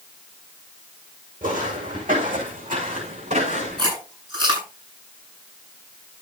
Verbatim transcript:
(no speech)